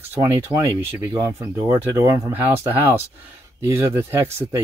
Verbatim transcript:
twenty twenty. We should be going from door to door and from house to house. These are the texts that they